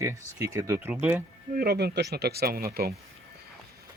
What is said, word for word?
скільки до труби. Ну і робимо точно так само на тому.